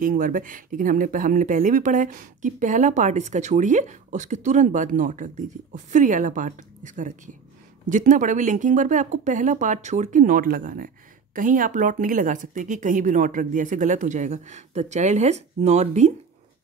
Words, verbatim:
King verb है, लेकिन हमने हमने पहले भी पढ़ा है कि पहला पार्ट इसका छोड़िए, उसके तुरंत बाद नॉट रख दीजिए और फिर ये वाला पार्ट इसका रखिए। जितना पढ़ा भी लिंकिंग वर्ब है, आपको पहला पार्ट छोड़ के नॉट लगाना है। कहीं आप नॉट नहीं लगा सकते कि कहीं भी नॉट रख दिया, ऐसे गलत हो जाएगा। The child has not been